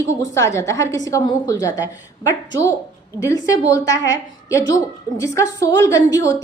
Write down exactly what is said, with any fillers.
को गुस्सा आ जाता है, हर किसी का मुंह खुल जाता है, बट जो दिल से बोलता है या जो जिसका सोल गंदी होती